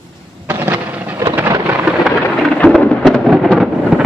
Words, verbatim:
(no speech)